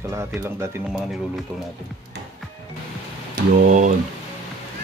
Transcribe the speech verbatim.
Kalahati lang dati ng mga niluluto natin. Yun.